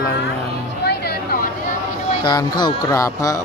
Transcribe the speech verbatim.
รายงานการเข้ากราบพระ